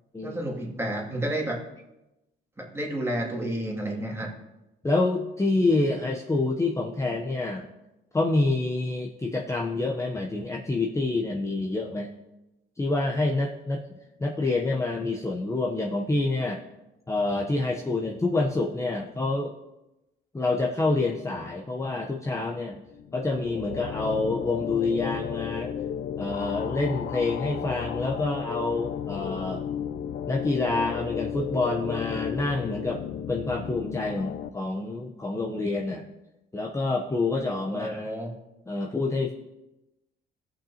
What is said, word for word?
ก็สนุกอีกแบบ มันจะได้แบบ แบบได้ดูแลตัวเอง อะไรอย่างเงี้ยครับ แล้วที่ไฮสกูลที่ของแทนเนี่ย เขามีกิจกรรมเยอะไหม? หมายถึง แอกทิวิตี เนี่ยมีเยอะไหม? ที่ว่าให้นัก นัก นักเรียนเนี่ยมามีส่วนร่วม อย่างของพี่เนี่ย เอ่อ ที่ไฮสกูลเนี่ย ทุกวันศุกร์เนี่ยเขา เราจะเข้าเรียนสาย เพราะว่าทุกเช้าเนี่ยเขาจะมีเหมือนกับเอาวงดุริยางค์มา เอ่อ เล่นเพลงให้ฟัง แล้วก็เอา เอ่อ นักกีฬาอเมริกันฟุตบอลมานั่งเหมือนกับเป็นความภูมิใจของ ของ ของโรงเรียนน่ะ แล้วก็ครูก็จะออกอ๋มา อ เอ่อ พูดให้